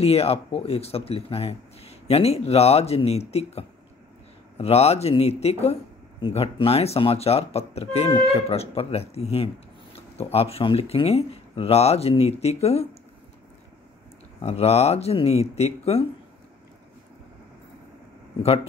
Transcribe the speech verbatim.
लिए आपको एक शब्द लिखना है, यानी राजनीतिक राजनीतिक घटनाएं समाचार पत्र के मुख्य पृष्ठ पर रहती हैं। तो आप स्वयं लिखेंगे राजनीतिक राजनीतिक घटना